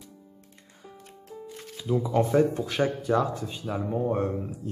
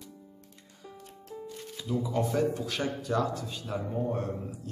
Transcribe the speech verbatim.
Donc en fait, pour chaque carte, finalement, euh,